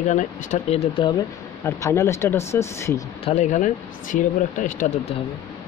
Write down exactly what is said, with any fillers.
এখানে স্টার এ দিতে হবে আর ফাইনাল স্টার হচ্ছে সি, তাহলে এখানে সির উপর একটা স্টার দিতে হবে।